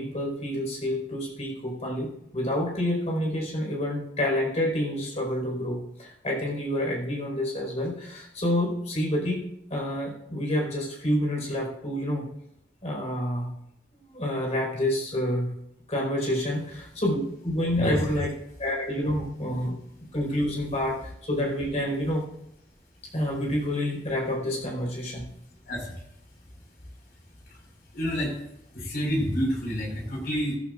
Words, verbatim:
people feel safe to speak openly. Without clear communication, even talented teams struggle to grow. I think you are agree on this as well. So, see, Bati, uh, we have just few minutes left to you know uh, uh, wrap this uh, conversation. So, going, I would Yes, like to add, you know uh, conclusion part so that we can you know uh, beautifully wrap up this conversation. yes. You know, like you said it beautifully. Like I totally